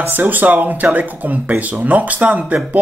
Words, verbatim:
se usaba un chaleco con peso. No obstante,